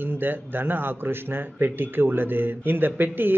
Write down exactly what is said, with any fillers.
இந்த தன ஆக்ரோஷ்ண பெட்டிக்கு உள்ளது. இந்த பெட்டி